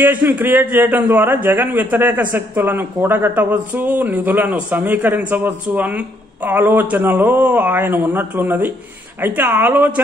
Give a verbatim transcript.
కేసును క్రియేట్ చేయడం ద్వారా జగన్ వ్యతిరేక శక్తులను కూడగట్టవచ్చు, నిధులను సమీకరించవచ్చు అన్న ఆలోచనలో ఆయన ఉన్నట్లున్నది. అయితే ఆలోచన